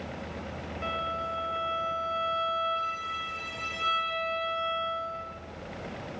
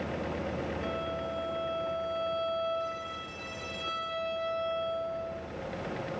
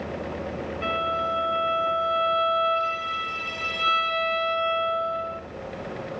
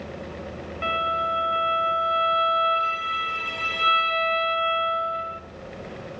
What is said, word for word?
(no speech)